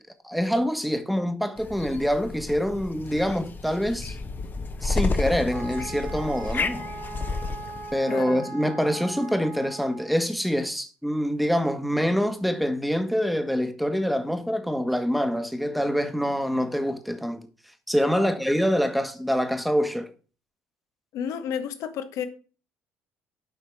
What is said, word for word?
Es algo así, es como un pacto con el diablo que hicieron, digamos, tal vez sin querer, en, en cierto modo, ¿no? Pero es- me pareció súper interesante. Eso sí es, mm, digamos, menos dependiente de, de la historia y de la atmósfera como Black Manor, así que tal vez no, no te guste tanto. Se llama La caída de la casa, de la casa Usher. No, me gusta porque